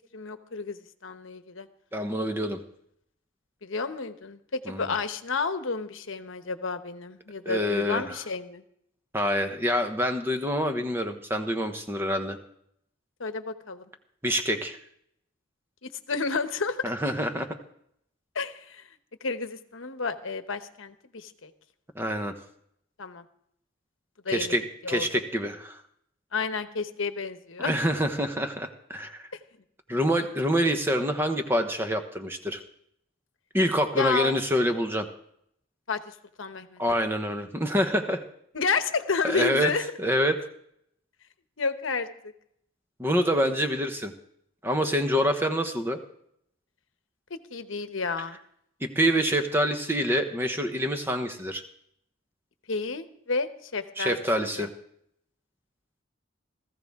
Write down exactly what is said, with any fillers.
fikrim yok Kırgızistan'la ilgili. Ben bunu biliyordum. Biliyor muydun? Peki bu Hmm. aşina olduğum bir şey mi acaba benim? Ya da duyulan bir Ee, şey mi? hayır. Ya ben duydum ama bilmiyorum. Sen duymamışsındır herhalde. Söyle bakalım. Bişkek. Hiç duymadım. Kırgızistan'ın ba- e, başkenti Bişkek. Aynen. Tamam. Bu da yeni Keşkek, bilgi oldu. keşkek gibi. Aynen keşkeye benziyor. Rumeli, Rumeli Hisarı'nı hangi padişah yaptırmıştır? İlk aklına Ya geleni söyle bulacaksın. Fatih Sultan Mehmet. Aynen öyle. Gerçekten miydi? Evet, evet. Yok artık. Bunu da bence bilirsin. Ama senin coğrafyan nasıldı? Pek iyi değil ya. İpeği ve şeftalisi ile meşhur ilimiz hangisidir? İpeği ve şeftalisi. Şeftalisi.